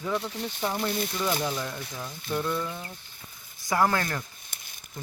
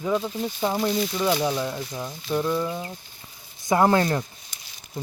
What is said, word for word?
जर आता तुम्ही सहा महिने इकडे झाला आला असा तर सहा महिन्यात